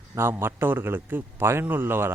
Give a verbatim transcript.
நாம் மற்றவர்களுக்கு பயனுள்ளவராக